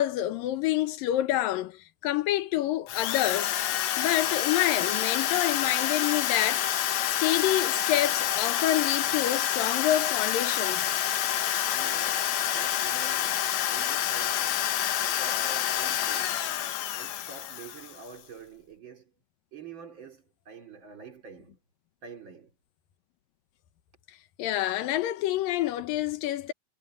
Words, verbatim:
was moving slow down compared to others, but my mentor reminded me that steady steps often lead to stronger foundations. And stop measuring our journey against anyone else's time, uh, lifetime timeline. Yeah, another thing I noticed is